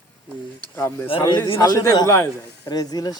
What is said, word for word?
resolution